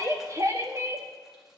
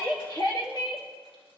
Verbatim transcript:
Are you kidding me?